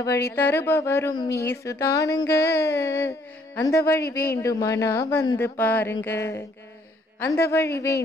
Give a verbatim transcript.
வழி தருபவரும் இயேசுதானுங்க. அந்த வழி வேண்டுமானா வந்து பாருங்க. அந்த வழி வேண்டும்.